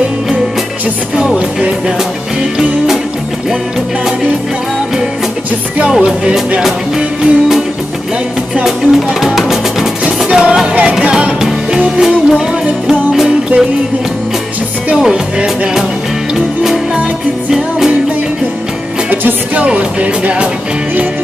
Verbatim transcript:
Just go ahead now. If you want to find it out, just go ahead now. If you like to talk you out, just go ahead now. If you wanna call me baby, just go ahead now. If you like to tell me maybe, just go ahead now. If